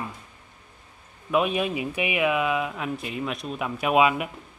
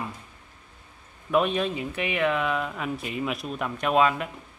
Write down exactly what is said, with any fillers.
Đối với những cái anh chị mà sưu tầm cha quan đó